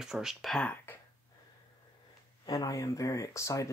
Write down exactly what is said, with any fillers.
first pack, and I am very excited